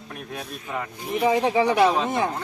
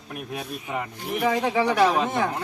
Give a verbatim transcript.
ਆਪਣੀ ਫੇਰ ਵੀ ਪੁਰਾਣੀ ਇਹਦਾ ਇਹ ਤਾਂ ਗੱਲ ਡਾਉਣੀ ਆ